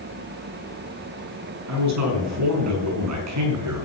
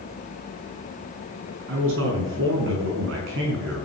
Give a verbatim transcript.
I was not informed of it when I came here.